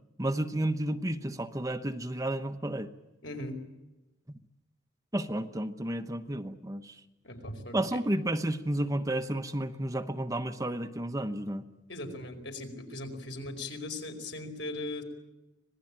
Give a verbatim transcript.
mas eu tinha metido o pisca, só que ele deve ter desligado e não reparei. Uhum. Mas pronto, então, também é tranquilo. Mas... Epá, pá, são peripécias que nos acontecem, mas também que nos dá para contar uma história daqui a uns anos, não é? Exatamente. É assim, por exemplo, eu fiz uma descida sem, sem meter